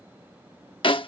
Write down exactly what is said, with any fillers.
(no speech)